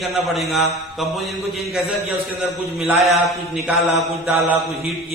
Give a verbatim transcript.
करना पड़ेगा। कंपोजिशन को चेंज कैसे किया, उसके अंदर कुछ मिलाया, कुछ निकाला, कुछ डाला, कुछ हीट किया।